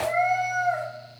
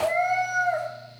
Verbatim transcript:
(no speech)